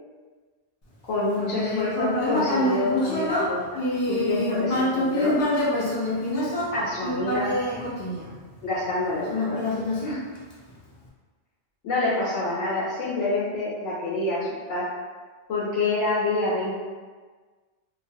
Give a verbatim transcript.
con muchas fuerzas. Cuando pusieron y mantuvieron un par de huesos de espinazo a su amiga gastándoles una pedacito. No le pasaba nada, simplemente la quería asustar porque era día veinte.